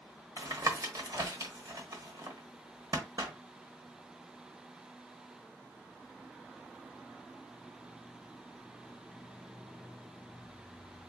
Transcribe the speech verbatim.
(no speech)